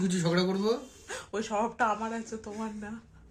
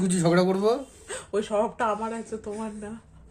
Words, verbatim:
বুঝি ঝগড়া করবো? ওই স্বভাবটা আমার আছে, তোমার না।